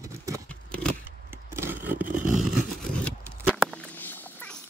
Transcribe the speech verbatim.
(no speech)